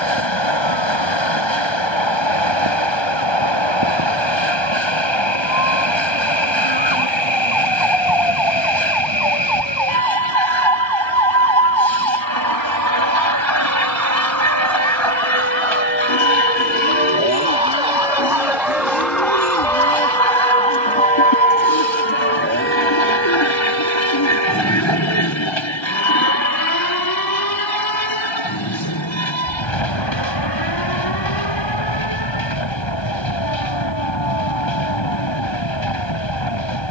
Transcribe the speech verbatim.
(no speech)